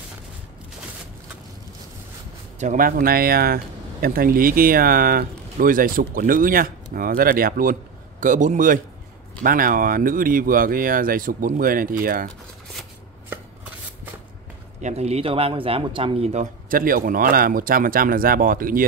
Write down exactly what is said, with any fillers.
Chào các bác, hôm nay à, em thanh lý cái à, đôi giày sục của nữ nhá. Nó rất là đẹp luôn, cỡ bốn mươi. Bác nào à, nữ đi vừa cái giày sục bốn mươi này thì à, em thanh lý cho các bác với giá một trăm nghìn thôi. Chất liệu của nó là một trăm phần trăm là da bò tự nhiên.